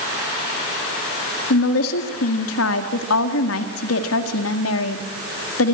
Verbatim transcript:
The malicious queen tried with all her might to get Troutina married, but